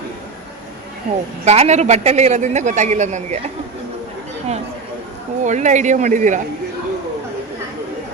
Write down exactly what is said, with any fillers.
ಓ banner ಬಟ್ಟೆಲ್ಲೇ ಇರೋದ್ರಿಂದ ಗೊತ್ತಾಗಿಲ್ಲ ನನಗೆ. ಹಾಂ, ಒಳ್ಳೆ ಐಡಿಯಾ ಮಾಡಿದ್ದೀರಾ.